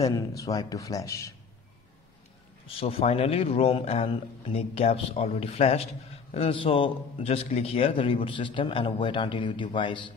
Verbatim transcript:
then swipe to flash. So finally ROM and N I C gaps already flashed. Uh, so just click here the reboot system and wait until your device